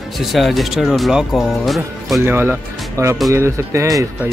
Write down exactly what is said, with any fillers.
शीशा एडजस्टर और लॉक और खोलने वाला। और आप लोग ये देख सकते हैं इसका